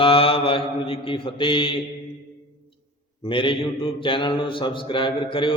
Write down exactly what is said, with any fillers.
ਵਾਹਿਗੁਰੂ ਜੀ ਕੀ ਫਤਿਹ। ਮੇਰੇ YouTube channel ਨੂੰ subscribe ਕਰਿਓ।